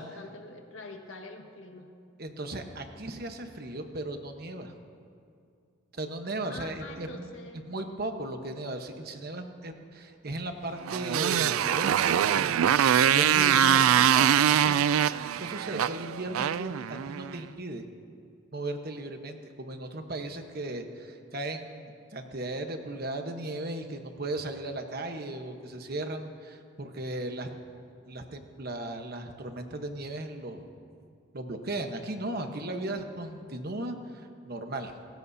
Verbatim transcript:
bastante radical en los climas. Entonces, aquí sí hace frío, pero no nieva. O sea, no nieva, ah, o sea, es, entonces... es, es muy poco lo que nieva. Si, si nieva es, es en la parte... ¿Qué sucede? El invierno aquí no te impide moverte libremente, como en otros países que caen cantidades de pulgadas de nieve y que no puedes salir a la calle o que se cierran porque las, las, la, las tormentas de nieve lo, lo bloquean. Aquí no, aquí la vida continúa normal.